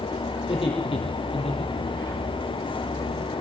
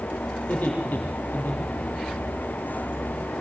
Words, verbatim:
(no speech)